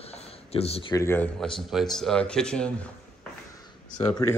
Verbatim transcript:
Give the security guy license plates. Uh, kitchen, so pretty